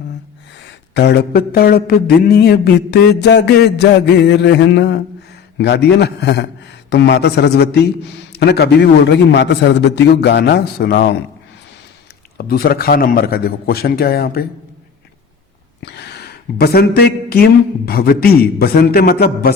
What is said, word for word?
तड़प तड़प दिन ये बीते जागे जागे रहना, गा दिया ना। तो माता सरस्वती है ना, कभी भी बोल रहा है कि माता सरस्वती को गाना सुनाओ। अब दूसरा खा नंबर का देखो क्वेश्चन क्या है यहाँ पे, बसंते किम भवती, बसंते मतलब